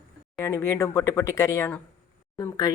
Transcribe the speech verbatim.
വീണ്ടും പൊട്ടി പൊട്ടി കരയാണ്.